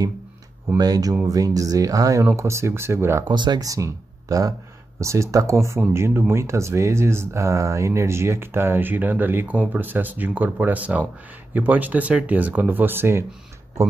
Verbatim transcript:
o médium vem dizer, ah, eu não consigo segurar. Consegue sim, tá? Você está confundindo muitas vezes a energia que está girando ali com o processo de incorporação. E pode ter certeza, quando você